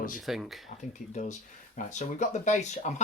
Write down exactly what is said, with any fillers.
What do you think? I think it does. Right, so we've got the base. I'm